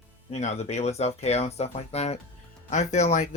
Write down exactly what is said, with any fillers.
you know, to be with self-care and stuff like that. I feel like